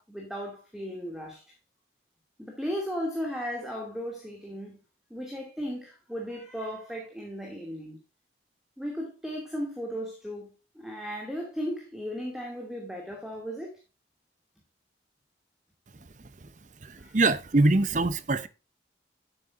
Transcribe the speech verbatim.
without feeling rushed. The place also has outdoor seating, which I think would be perfect in the evening. We could take some photos too. And do you think evening time would be better for our visit? Yeah, evening sounds perfect.